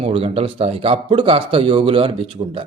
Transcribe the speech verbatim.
మూడు గంటల స్థాయికి. అప్పుడు కాస్త యోగులు అనిపించుకుంటారు.